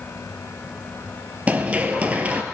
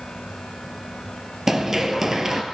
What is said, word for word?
(no speech)